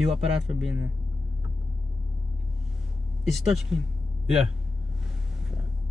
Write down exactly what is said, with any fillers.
nieuw apparaat verbinden. Is het touchscreen? Ja.